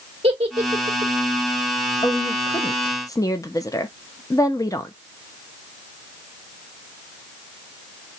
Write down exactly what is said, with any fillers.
Oh, you couldn't, sneered the visitor. Then lead on.